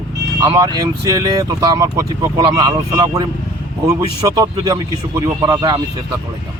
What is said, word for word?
আমাৰ M C L এ তথা আমাৰ কৰ্তৃপক্ষৰ আমি আলোচনা কৰিম, ভৱিষ্যতত যদি আমি কিছু কৰিব পৰা যায় আমি চেষ্টা চলাই যাম।